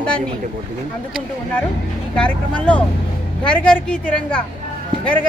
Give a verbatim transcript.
దాన్ని అందుకుంటూ ఉన్నారు। ఈ కార్యక్రమంలో ఘర్ ఘర్ కి తిరంగా ఘర్